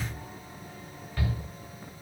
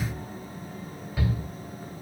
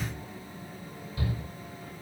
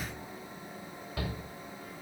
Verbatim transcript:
(no speech)